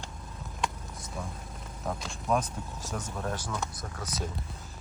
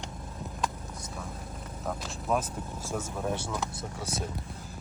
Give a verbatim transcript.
Також пластик, все збережено, все красиво.